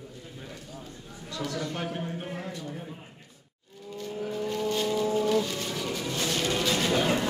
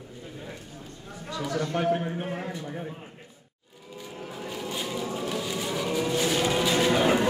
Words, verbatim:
Se ce la fai prima di domani magari.